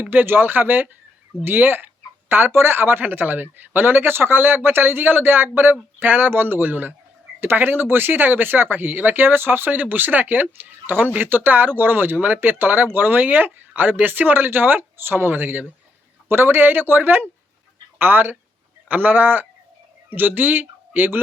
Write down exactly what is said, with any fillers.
উঠবে, জল খাবে, দিয়ে তারপরে আবার ফ্যানটা চালাবেন। মানে অনেকে সকালে একবার চালিয়ে দিয়ে গেল, দিয়ে একবারে ফ্যান আর বন্ধ করলো না, পাখিটা কিন্তু বসেই থাকবে বেশিরভাগ পাখি। এবার কী হবে, সবসময় যদি বসে থাকে তখন ভেতরটা আরও গরম হয়ে যাবে, মানে পেট তলাটা গরম হয়ে গিয়ে আরও বেশি মর্টালিটি হওয়ার সম্ভাবনা থেকে যাবে। মোটামুটি এইটা করবেন। আর আপনারা যদি এগুলো